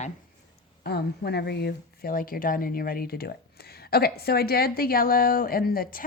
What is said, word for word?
um, whenever you feel like you're done and you're ready to do it. Okay, so I did the yellow and the